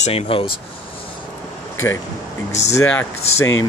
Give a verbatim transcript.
Same hose. Okay, exact same